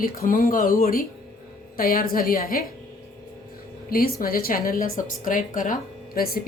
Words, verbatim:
खमंग अळूवडी तयार झाली आहे. प्लीज माझ्या चॅनलला सबस्क्राईब करा. रेसिपी